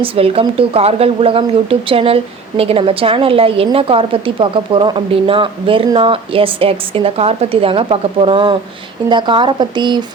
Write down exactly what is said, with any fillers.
Welcome to கார்கள் உலகம் YouTube channel. இன்றைக்கி நம்ம சேனலில் என்ன கார் பற்றி பார்க்க போகிறோம் அப்படின்னா வெர்னா எஸ்எக்ஸ் இந்த கார் பற்றி தாங்க பார்க்க போகிறோம். இந்த காரை பற்றி